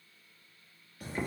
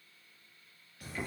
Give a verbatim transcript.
(no speech)